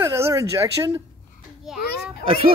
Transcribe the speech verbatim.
Another injection? Yeah. I feel